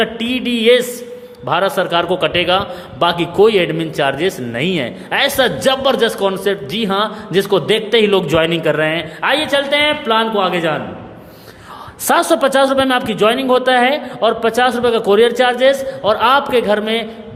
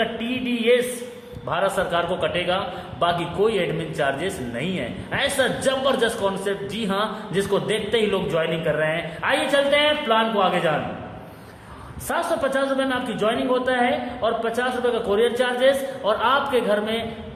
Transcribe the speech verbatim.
T D S Bharat सरकार को कटेगा, बाकी कोई एडमिन चार्जेस नहीं है। ऐसा जबरदस्त कॉन्सेप्ट, जी हाँ, जिसको देखते ही लोग ज्वाइनिंग कर रहे हैं। आइए चलते हैं प्लान को आगे जान। सात सौ पचास रुपये में आपकी ज्वाइनिंग होता है और पचास रुपये का कोरियर चार्जेस, और आपके घर में